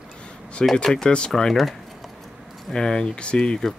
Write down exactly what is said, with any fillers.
So you could take this grinder and you can see you could